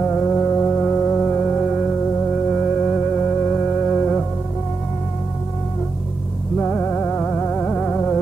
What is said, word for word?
(no speech)